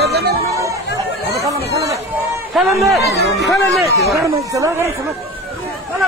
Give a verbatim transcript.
خلنا خلنا خلنا خلنا خلنا